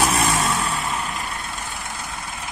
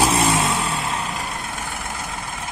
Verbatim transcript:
(no speech)